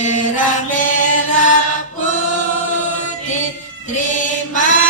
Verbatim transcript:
merah-merah putih, terima